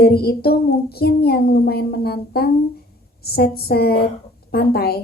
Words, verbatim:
Dari itu mungkin yang lumayan menantang set-set pantai.